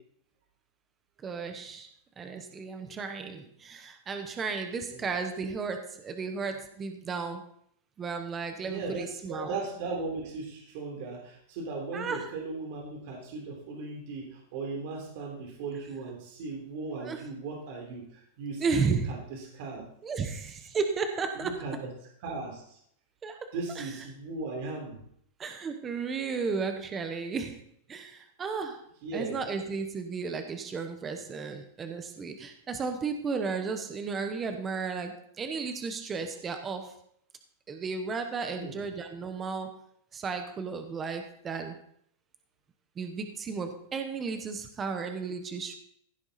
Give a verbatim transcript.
Gosh, honestly, I'm trying. I'm trying. This scars, they hurt. They hurt deep down. But I'm like, let me Yeah, put a that, that smile. that's that what makes you stronger. So that when your fellow woman look at you the following day, or a man stand before you and say, "Who are you? What are you?" You say, "Look at this scars. Look at the scars. This is who I am." Real, actually. Ah, it's Yeah, not easy to be like a strong person, honestly. There's some people that are just, you know, I really admire like any little stress, they're off. They rather enjoy yeah, their normal cycle of life than be victim of any little scar or any little